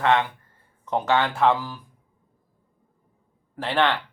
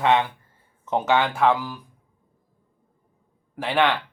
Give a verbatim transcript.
ทางของการทำไหนหน้า